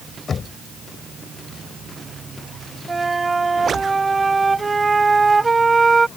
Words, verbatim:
(no speech)